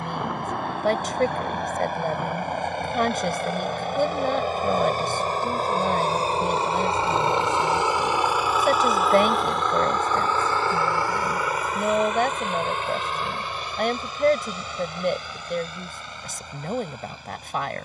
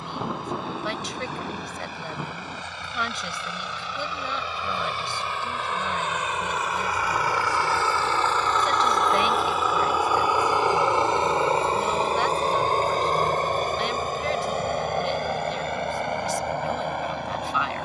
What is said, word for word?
By trickery, said Levin, conscious that he could not draw a distinct line between his delicacies, such as banking, for instance. No, that's another question. I am prepared to admit that there is risk of knowing about that fire.